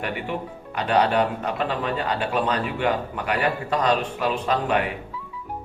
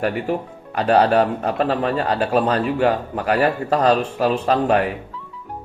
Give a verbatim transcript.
Tadi tuh ada ada apa namanya ada kelemahan juga, makanya kita harus selalu standby.